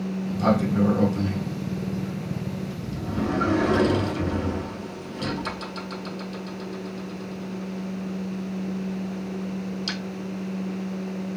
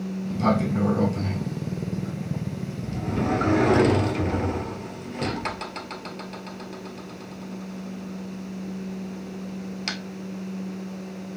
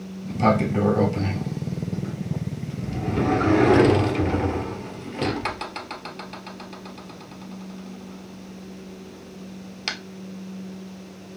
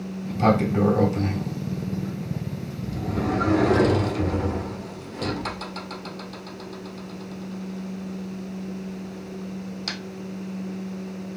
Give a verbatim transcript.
Pocket door opening.